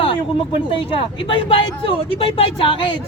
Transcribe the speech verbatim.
Yung kung magbantay ka. Iba yung bayad so, iba yung bayad sa akin.